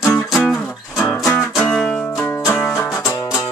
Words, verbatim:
(no speech)